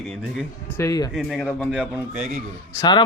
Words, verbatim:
ਕਹਿੰਦੇ ਕਿ ਸਹੀ ਆ ਇੰਨੇ ਕ ਤਾਂ ਬੰਦੇ ਆਪਾਂ ਨੂੰ ਕਹਿ ਕੇ ਗਏ ਸਾਰਾ